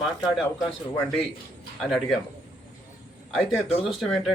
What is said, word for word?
మాట్లాడే అవకాశం ఇవ్వండి అని అడిగాము. అయితే దురదృష్టం ఏంటంటే